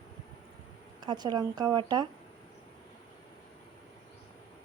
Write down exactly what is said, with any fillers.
কাঁচা লঙ্কা বাটা,